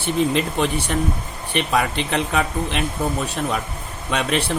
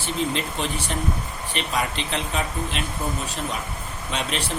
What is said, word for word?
P C B mid position से particle का to and fro motion vibration